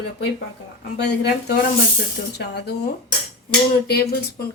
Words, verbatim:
போய் பார்க்கலாம். ஐம்பது கிராம் துவரம்பருப்பு எடுத்து வச்சோம், அதுவும் மூணு டேபிள் ஸ்பூன்